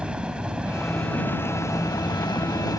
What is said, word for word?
(no speech)